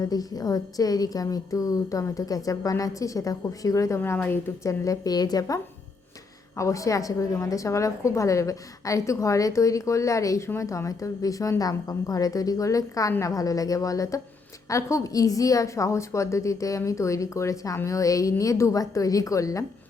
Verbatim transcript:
দেখি হচ্ছে এদিকে আমি একটু টমেটো কেচাপ বানাচ্ছি, সেটা খুব শীঘ্রই তোমরা আমার ইউটিউব চ্যানেলে পেয়ে যাবা। অবশ্যই আশা করি তোমাদের সকালে খুব ভালো লাগবে। আর একটু ঘরে তৈরি করলে, আর এই সময় টমেটোর ভীষণ দাম কম, ঘরে তৈরি করলে কার না ভালো লাগে বলো তো। আর খুব ইজি আর সহজ পদ্ধতিতে আমি তৈরি করেছি, আমিও এই নিয়ে দুবার তৈরি করলাম।